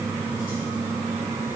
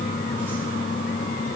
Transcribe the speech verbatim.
(no speech)